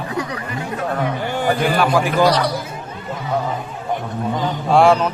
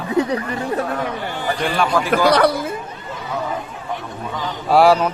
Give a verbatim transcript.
Hasilnya apa tiga? Ah,